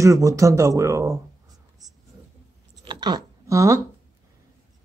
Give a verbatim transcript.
를 못한다고요. 아, 어?